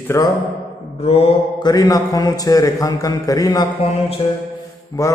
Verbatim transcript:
ચિત્ર ડ્રો કરી નાખવાનું છે, રેખાંકન કરી નાખવાનું છે।